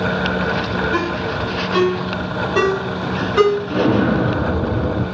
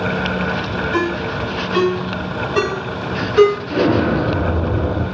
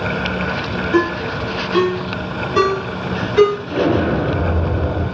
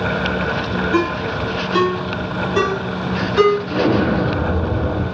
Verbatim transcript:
(no speech)